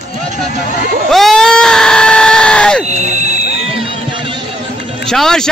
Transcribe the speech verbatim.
शाबाश।